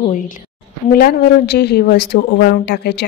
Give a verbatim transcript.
होईल. मुलांवरून जी ही वस्तू ओवाळून टाकायची